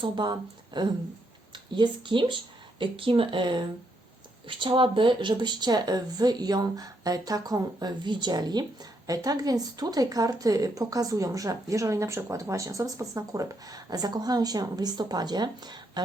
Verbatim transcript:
osoba jest kimś, kim chciałaby, żebyście Wy ją taką widzieli. Tak więc tutaj karty pokazują, że jeżeli na przykład właśnie osoby spod znaku ryb zakochają się w listopadzie,